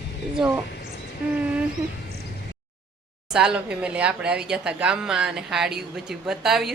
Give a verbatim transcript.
જો ચાલો ફેમિલી આપણે આવી ગયા હતા ગામમાં અને હાડીયું બધી બતાવ્યું